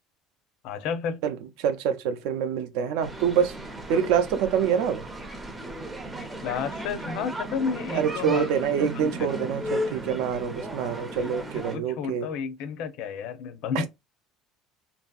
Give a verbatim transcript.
आजा फिर। चल चल चल चल, फिर मैं मिलते हैं, है ना? तू बस, तेरी क्लास तो खत्म ही है ना अब? क्लासेस हाँ खत्म हुई है, अरे एक दो छोड़ आज देना, तक एक दिन छोड़ देना, चल ठीक है, मैं आ रहा हूँ, बस मैं आ रहा हूँ, चलो ओके तो भाई, ओके। छोड़ता हूँ, एक दिन का क्या है यार मेरे पास।